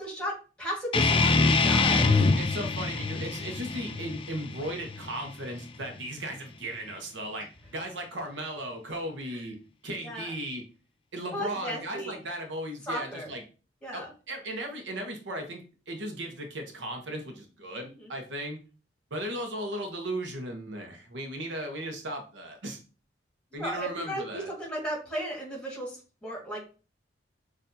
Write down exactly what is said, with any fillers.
the shot, pass it to someone. It's so funny because it's, it's just the in, embroidered confidence that these guys have given us, though. Like, guys like Carmelo, Kobe, K D, yeah. LeBron, yes, guys like that have always, Soccer. yeah, just like, yeah. Uh, in every in every sport, I think it just gives the kids confidence, which is good, mm-hmm. I think. But there's also a little delusion in there. We we need to we need to stop that. We well, need to remember that. Do something like that. Play an individual sport, like